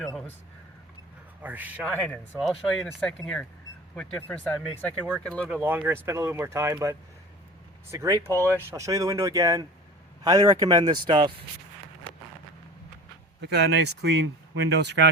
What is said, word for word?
windows are shining. So I'll show you in a second here what difference that makes. I can work it a little bit longer, spend a little more time, but it's a great polish. I'll show you the window again. Highly recommend this stuff. Look at that nice clean window, scratch